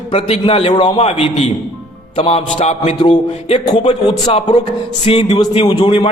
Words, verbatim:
પ્રતિજ્ઞા લેવડાવવામાં આવી હતી. તમામ સ્ટાફ મિત્રો એ ખૂબ જ ઉત્સાહપૂર્વક સિંહ દિવસની ઉજવણી